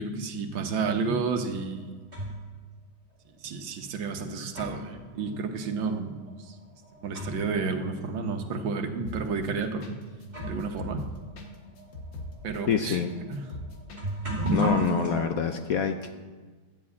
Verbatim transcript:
Creo que si pasa algo, sí, sí, sí, sí estaría bastante asustado. Y creo que si no, nos este, molestaría de alguna forma, nos perjudicaría, perjudicaría pero, de alguna forma. Pero Sí, pues, sí. No, no, la verdad es que hay